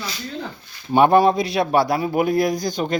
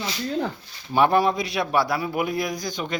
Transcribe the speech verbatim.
মাপা মাপির হিসাব বাদ, আমি বলে দিয়ে দিচ্ছি চোখে